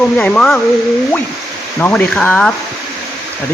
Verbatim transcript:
ตัวใหญ่มากโอ้ยน้องสวัสดีครับ